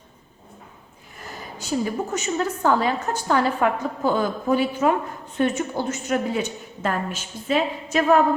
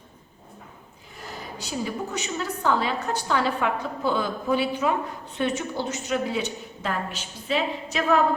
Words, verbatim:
Şimdi bu koşulları sağlayan kaç tane farklı polidrom sözcük oluşturabilir denmiş bize. Cevabımız